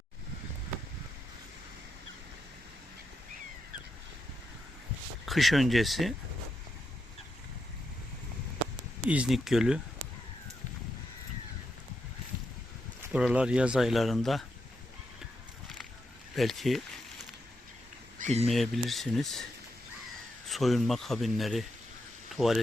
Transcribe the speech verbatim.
Kış öncesi İznik Gölü. Buralar yaz aylarında belki bilmeyebilirsiniz. Soyunma kabinleri, tuvalet